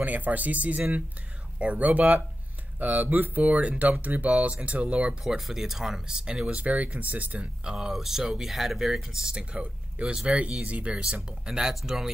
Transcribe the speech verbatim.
twenty F R C season, or robot, uh, moved forward and dumped three balls into the lower port for the autonomous, and it was very consistent. Uh, so we had a very consistent code. It was very easy, very simple, and that's normally